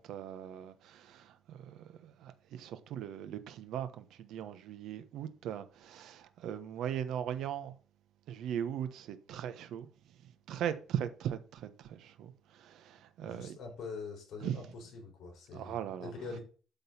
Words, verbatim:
euh, euh, et surtout le, le climat, comme tu dis, en juillet-août. Euh, Moyen-Orient, juillet-août, c'est très chaud. Très, très, très, très, très chaud. Euh, C'est un peu, c'est-à-dire impossible, quoi. C'est ah là une là. réalité